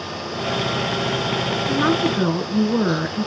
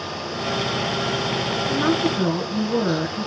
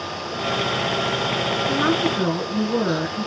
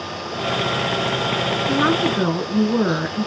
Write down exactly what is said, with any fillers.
How long ago you were